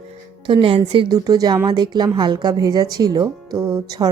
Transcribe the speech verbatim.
তো ন্যান্সির দুটো জামা দেখলাম হালকা ভেজা ছিল, তো